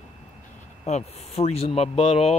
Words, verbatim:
I'm freezing my butt off.